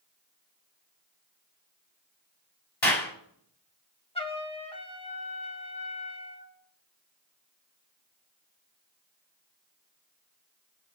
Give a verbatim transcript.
(no speech)